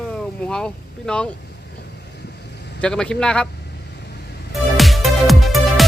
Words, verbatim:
หมูเฮาพี่น้องเจอกันใหม่คลิปหน้าครับ